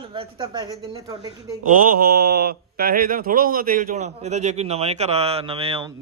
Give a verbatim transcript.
ਵੈਸੇ ਤਾਂ ਪੈਸੇ ਦਿੰਨੇ ਤੁਹਾਡੇ ਕੀ ਦੇ ਓਹੋ ਪੈਸੇ ਤਾਂ ਥੋੜਾ ਹੁੰਦਾ ਤੇਲ ਚੋਣਾ ਇਹ ਤਾਂ ਜੇ ਕੋਈ ਨਵਾਂ ਘਰ ਨਵੇਂ